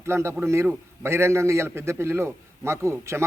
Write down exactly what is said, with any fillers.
అట్లాంటప్పుడు మీరు బహిరంగంగా ఇవాళ పెద్దపల్లిలో మాకు క్షమా